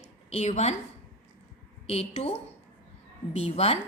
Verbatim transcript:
A one, A two, B one,